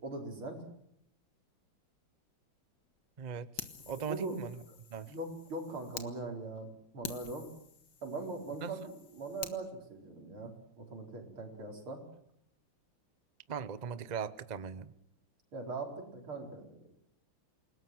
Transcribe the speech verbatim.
O da dizel. Evet. Otomatik mi Bunu bunlar? yok yok kanka, manuel ya. Manuel o. Ya ben ma- manuel, Nasıl? manuel daha çok seviyorum ya. Otomatikten kıyasla. Kanka otomatik rahatlık ama ya. Ya rahatlık da kanka.